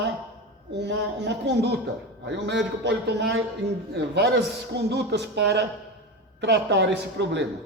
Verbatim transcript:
uma, uma conduta. Aí o médico pode tomar várias condutas para tratar esse problema.